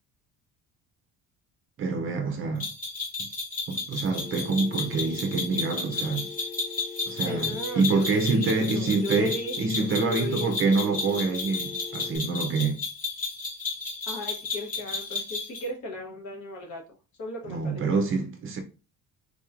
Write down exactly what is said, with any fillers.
Pero vea, o sea, o, o sea, usted como porque dice que es mi gato, o sea, o sea, ¿y por qué si usted, y Exacto. si Yo usted, y si dije, usted lo ha visto, por qué no lo coge ahí haciendo lo que ay, si quieres que haga, pero es que si quieres que le haga un daño al gato. Eso es lo que me está no, pero diciendo. si, si-